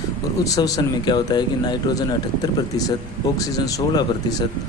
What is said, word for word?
और उच्च श्वसन में क्या होता है कि नाइट्रोजन अठहत्तर प्रतिशत, ऑक्सीजन सोलह प्रतिशत